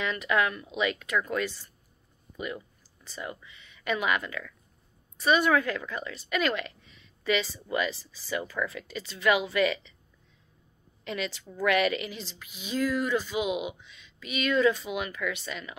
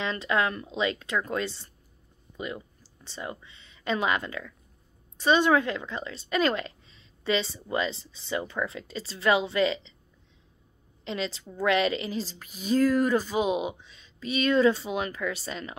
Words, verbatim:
and um, like turquoise blue, so, and lavender. So those are my favorite colors. Anyway, this was so perfect. It's velvet, and it's red, and it's beautiful, beautiful in person.